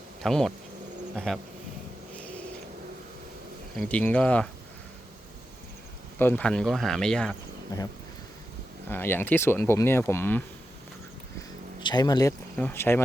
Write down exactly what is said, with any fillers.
ทั้งหมดนะครับจริงๆก็ต้นพันธุ์ก็หาไม่ยากนะครับ อ, อย่างที่สวนผมเนี่ยผมใช้เมล็ดเนาะใช้